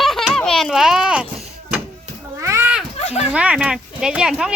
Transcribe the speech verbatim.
แม่นวะมานั่นได้เลี้ยงท้อง